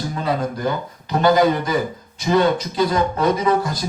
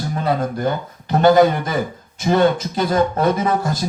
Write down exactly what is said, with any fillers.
질문하는데요. 도마가 이르되 주여 주께서 어디로 가시는